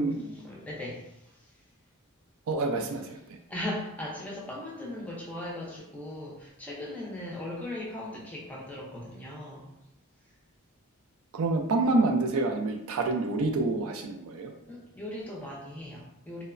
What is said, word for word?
음, 네네. 어, 아니, 말씀하세요. 네. 아, 집에서 빵 만드는 걸 좋아해가지고, 최근에는 얼그레이 파운드 케이크 만들었거든요. 그러면 빵만 만드세요? 아니면 다른 요리도 하시는 거예요? 음, 요리도 많이 해요. 요리